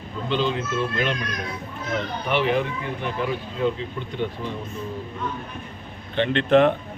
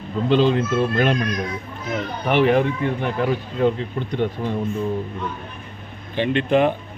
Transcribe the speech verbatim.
ಬೆಂಬಲವಾಗಿ ನಿಂತಿರೋ ಮಹಿಳಾ ಮಂಡಳಿಗೆ ತಾವು ಯಾವ ರೀತಿ ಇದನ್ನ ಕಾರ್ಯಚಟುವಟಿಕೆ ಅವ್ರಿಗೆ ಕೊಡ್ತೀರಾ ಒಂದು ಖಂಡಿತ